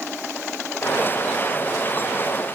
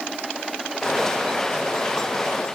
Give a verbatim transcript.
(no speech)